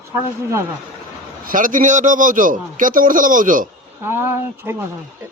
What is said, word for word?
সাড়ে তিন হাজার সাড়ে তিন হাজার টাকা পাচ্ছ? কত বড় ছেলে পাচ্ছ?